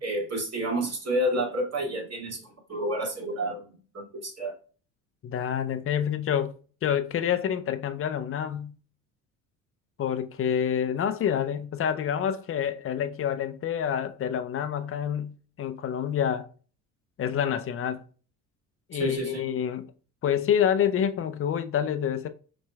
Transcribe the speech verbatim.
eh, pues digamos, estudias la prepa y ya tienes como tu lugar asegurado en la universidad. Dale, sí, porque yo, yo quería hacer intercambio a la UNAM, porque, no, sí, dale. O sea, digamos que el equivalente a, de la UNAM acá en, en Colombia es la nacional. Sí, sí, sí. Y pues sí, dale, dije como que, uy, dale, debe ser.